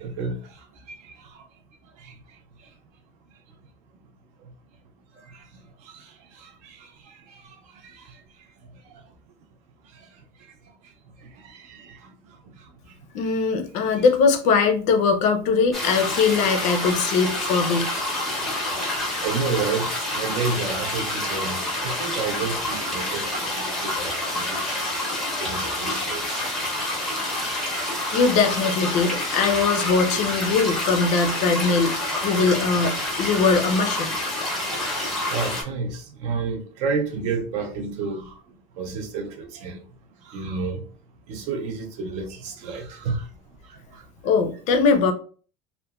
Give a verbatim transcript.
Okay. Mm, uh, that was quite the workout today. I feel like I could sleep for a week. I know, right? My legs are actually burning. I think I'll just eat myself to so that I can just go on a deep rest. You definitely did. I was watching you from the treadmill. You will, uh, you were a machine. Wow, thanks. I'm trying to get back into consistent routine. You know, it's so easy to let it slide. Oh, tell me about.